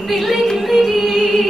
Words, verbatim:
Billy, Billy.